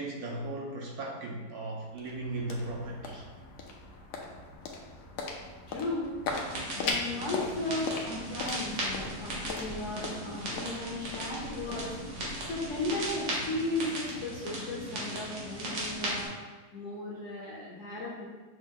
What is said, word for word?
change the whole perspective of living in the property. True. And also, so whenever experiences the social side of living uh, more uh, bearable.